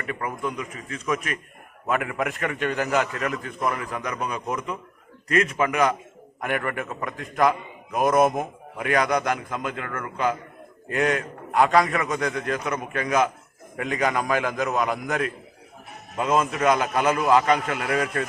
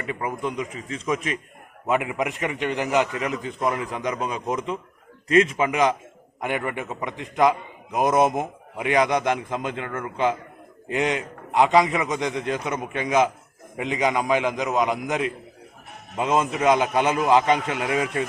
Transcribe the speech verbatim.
ప్రభుత్వం దృష్టికి తీసుకొచ్చి వాటిని పరిష్కరించే విధంగా చర్యలు తీసుకోవాలని సందర్భంగా కోరుతూ తీజ్ పండుగ అనేటువంటి ఒక ప్రతిష్ట, గౌరవము, మర్యాద, దానికి సంబంధించినటువంటి ఒక ఏ ఆకాంక్షల కొద్దైతే చేస్తారో ముఖ్యంగా పెళ్లి కాని అమ్మాయిలందరూ వాళ్ళందరి భగవంతుడి వాళ్ళ కళలు, ఆకాంక్షలు నెరవేర్చే